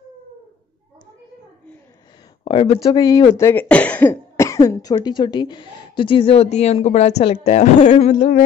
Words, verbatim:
और बच्चों का यही होता है कि छोटी छोटी जो चीज़ें होती हैं उनको बड़ा अच्छा लगता है। और मतलब मैं